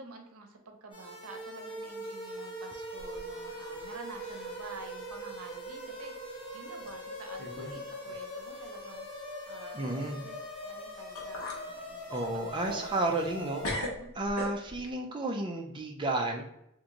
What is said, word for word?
Dumaan ka nga sa pagkabata, talagang na-enjoy mo yung Pasko 'no, ah, naranasan mo ba yung pamamana din? Kasi yun nga base sa ano mo rin, sa kuwento mo talagang, ah, Mm. nag-attend ka, ganyan. Oo, ah, sa caroling 'no, ah, feeling ko hindi gaano